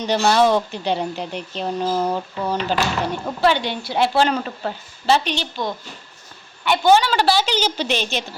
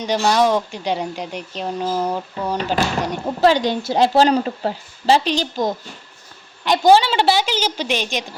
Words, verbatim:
ಒಂದು ಮಾವ ಹೋಗ್ತಿದ್ದಾರಂತೆ, ಅದಕ್ಕೆ ಅವನು ಓಡ್ಕೊಂಡು ಬರ್ತಿದ್ದಾನೆ. ಉಪ್ಪಾಡ್ದು ಒಂಚೂರು ಆಯ್ ಪೋನ ಮುಟ್ಟು ಉಪ್ಪಾಡು ಬಾಕಿಲಿಗೆ ಇಪ್ಪು, ಆಯ್ ಪೋನ ಮುಟ್ಟು ಬಾಕಿಲಿಗೆ ಇಪ್ಪುದೆ ಚೇತು.